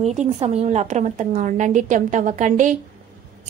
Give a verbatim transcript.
Meeting సమయంలో అప్రమత్తంగా ఉండండి, టెంప్ట్ అవ్వకండి.